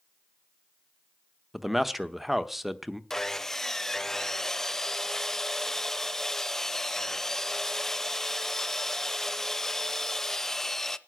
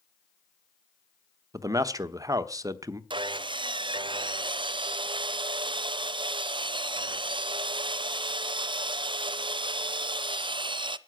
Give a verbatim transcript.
But the master of the house said to